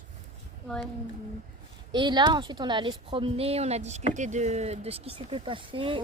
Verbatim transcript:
Ouais. Et là, ensuite, on est allé se promener, on a discuté de, de ce qui s'était passé.